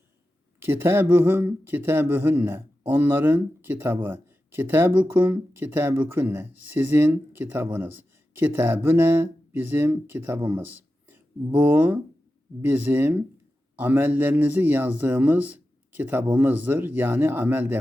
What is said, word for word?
Kitabuhum, kitabuhunne. Onların kitabı. Kitabukum, kitabukunne. Sizin kitabınız. Kitabune, bizim kitabımız. Bu bizim amellerinizi yazdığımız kitabımızdır. Yani amel defterimiz.